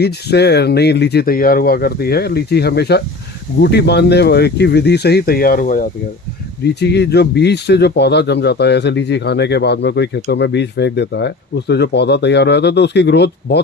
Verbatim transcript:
बीज से नई लीची तैयार हुआ करती है। लीची हमेशा गूटी बांधने की विधि से ही तैयार हुआ जाती है। लीची की जो बीज से जो पौधा जम जाता है, ऐसे लीची खाने के बाद में कोई खेतों में बीज फेंक देता है, उससे जो पौधा तैयार हो जाता है तो उसकी ग्रोथ बहुत